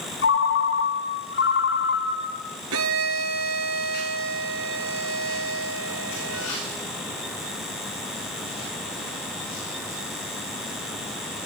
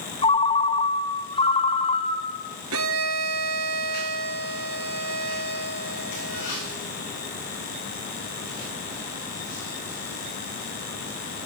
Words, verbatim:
(no speech)